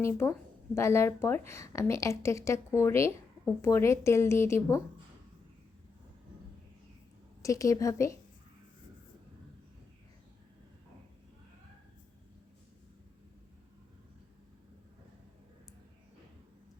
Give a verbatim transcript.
নিব। বেলার পর আমি একটা একটা করে উপরে তেল দিয়ে দিব, ঠিক এইভাবে।